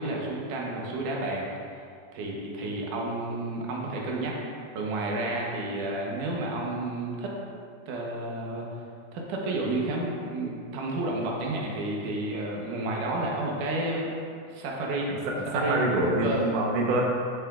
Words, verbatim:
là suối Trăng hoặc suối Đá Bèo thì thì ông ông có thể cân nhắc. Rồi ngoài ra thì nếu mà ông thích thích thích ví dụ như khám thăm thú động vật chẳng hạn thì thì ngoài đó là có một cái safari safari của Vinpearl.